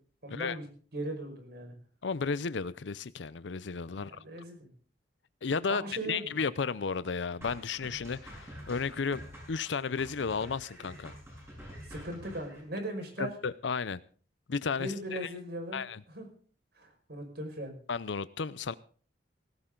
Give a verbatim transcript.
Ondan Evet. bir geri durdum yani. Ama Brezilyalı klasik yani Brezilyalılar. Ya Brezilya. Ya da Ama dediğin şey gibi yaparım bu arada ya. Ben düşünüyorum şimdi. Örnek veriyorum. Üç tane Brezilyalı almazsın kanka. sıkıntı kanka. Ne demişler? Evet. Aynen. Bir tanesi Bir de Brezilyalı aynen. unuttum şu an. Ben de unuttum. Sana